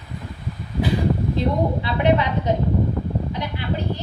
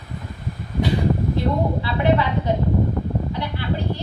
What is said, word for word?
એવું આપણે વાત કરી અને આપણી